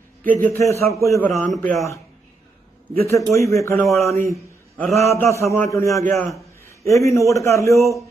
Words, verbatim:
कि जिथे सब कुछ वीरान पिया, जिथे कोई वेखण वाला नहीं, रात का समा चुनिया गया। ये भी नोट कर लियो